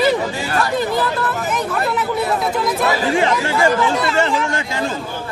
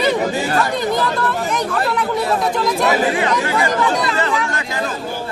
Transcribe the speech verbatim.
প্রতিনিয়ত এই ঘটনাগুলি ঘটে চলেছে। এর প্রতিবাদে আমরা